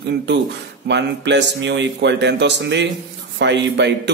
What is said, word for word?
into one plus mu equal to ఎంత వస్తుంది five by two.